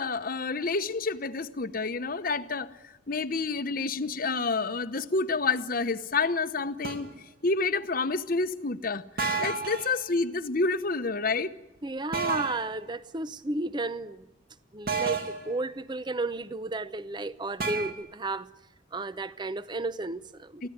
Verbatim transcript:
uh, relationship with the scooter, you know, that uh, maybe relationship, uh, the scooter was uh, his son or something. He made a promise to his scooter. That's, that's so sweet. That's beautiful though, right? Yeah, that's so sweet. And like old people can only do that, like, or they do have uh, that kind of innocence. Um,